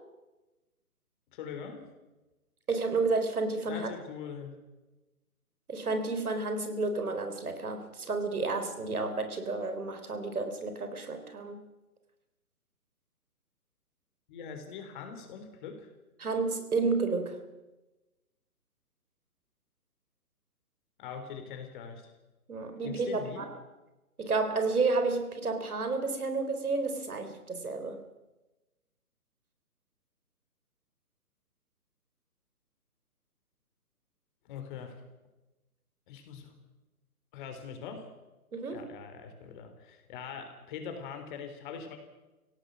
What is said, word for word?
Entschuldigung? Ich habe nur gesagt, ich fand die von Han- cool. Ich fand die von Hans im Glück immer ganz lecker. Das waren so die ersten, die auch Veggie Burger gemacht haben, die ganz lecker geschmeckt haben. Wie heißt die? Hans und Glück? Hans im Glück. Ah, okay, die kenne ich gar nicht. Ja, wie Gibt's Peter Pan. Ich glaube, also hier habe ich Peter Pan bisher nur gesehen. Das ist eigentlich dasselbe. Okay. Ich muss. Hörst du mich noch? Mhm. Ja, ja, ja, ich bin wieder. Ja, Peter Pan kenne ich, habe ich schon